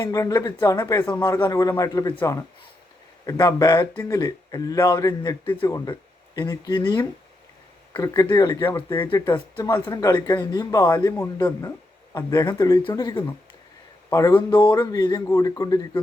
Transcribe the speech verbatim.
ഇംഗ്ലണ്ടിലെ പിച്ചാണ്, പേസർമാർക്ക് അനുകൂലമായിട്ടുള്ള പിച്ചാണ്. എന്നാൽ ബാറ്റിങ്ങിൽ എല്ലാവരും ഞെട്ടിച്ചുകൊണ്ട് എനിക്കിനിയും ക്രിക്കറ്റ് കളിക്കാൻ, പ്രത്യേകിച്ച് ടെസ്റ്റ് മത്സരം കളിക്കാൻ ഇനിയും ബാല്യമുണ്ടെന്ന് അദ്ദേഹം തെളിയിച്ചുകൊണ്ടിരിക്കുന്നു. പഴകുന്തോറും വീര്യം കൂടിക്കൊണ്ടിരിക്കുന്നു.